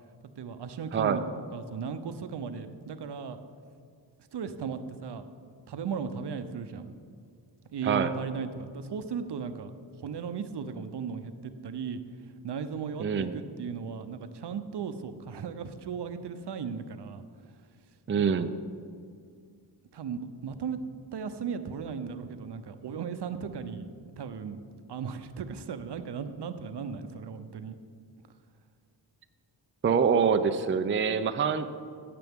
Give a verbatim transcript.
例えば足の筋肉とか、その軟骨とかまで。だからストレス溜まってさ、食べ物も食べないとするじゃん。栄養が足りないとか、はい、そうするとなんか骨の密度とかもどんどん減っていったり、内臓も弱っていくっていうのは、うん、なんかちゃんとそう体が不調を上げてるサインだから、うん、多分まとめた休みは取れないんだろうけど、なんかお嫁さんとかに多分甘えとかしたらなんか な, なんとかなんないそれ本当に。そうですね、まあ、半